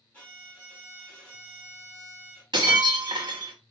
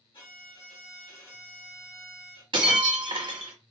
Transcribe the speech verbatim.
(no speech)